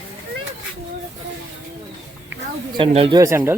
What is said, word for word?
sandal જોઈએ sandal